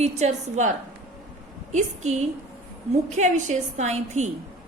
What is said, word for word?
Features वर। इसकी मुख्य विशेषताएं थी